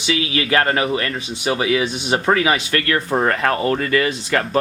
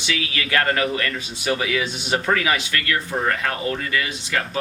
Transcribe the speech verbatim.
See, you got to know who Anderson Silva is. This is a pretty nice figure for how old it is. It's got